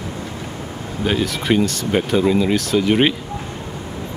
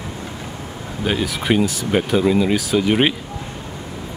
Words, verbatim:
There is Queen's Veterinary Surgery.